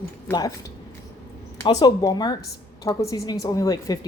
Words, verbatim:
left. Also, Walmart's taco seasoning is only like fifty